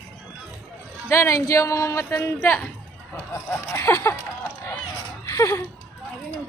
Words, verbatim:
Dan, nandiyan yung mga matanda.